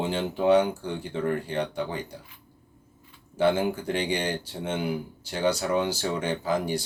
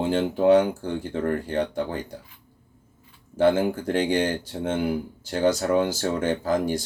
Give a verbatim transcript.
오 년 동안 그 기도를 해왔다고 했다. 나는 그들에게 저는 제가 살아온 세월의 반 이상